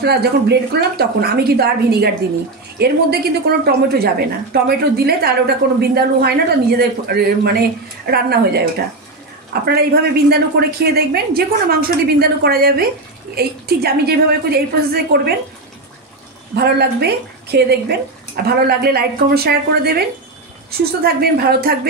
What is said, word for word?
যখন ব্লেন্ড করলাম তখন আমি কিন্তু আর ভিনিগার দিইনি। এর মধ্যে কিন্তু কোনো টমেটো যাবে না, টমেটো দিলে তার ওটা কোনো বিন্দালু হয় না, ওটা নিজেদের মানে রান্না হয়ে যায় ওটা। আপনারা এইভাবে বিন্দালু করে খেয়ে দেখবেন, যে কোনো মাংস দিয়ে বিন্দালু করা যাবে। এই ঠিক আমি যেভাবে করি এই প্রসেসে করবেন, ভালো লাগবে, খেয়ে দেখবেন। আর ভালো লাগলে লাইক কমেন্ট শেয়ার করে দেবেন। সুস্থ থাকবেন, ভালো থাকবেন।